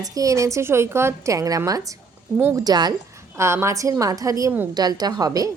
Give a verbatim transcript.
আজকে এনেছে সৈকত ট্যাংরা মাছ, মুগ ডাল, মাছের মাথা দিয়ে মুগ ডালটা হবে।